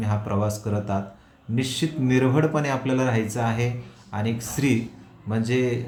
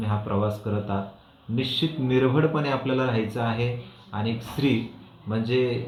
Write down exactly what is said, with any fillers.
हा प्रवास करत आहात. निश्चित निर्भयपणे आपल्याला राहायचं आहे आणि श्री म्हणजे